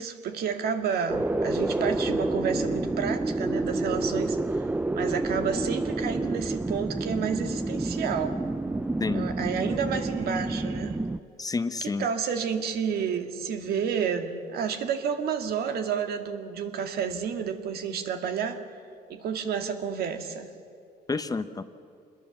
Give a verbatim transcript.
porque acaba, a gente parte de uma conversa muito prática, né, das relações, mas acaba sempre caindo nesse ponto que é mais existencial. Sim. É ainda mais embaixo, né? Sim, sim. Que tal se a gente se vê, acho que daqui a algumas horas, a hora do, de um cafezinho, depois que a gente trabalhar, e continuar essa conversa? Fechou, então.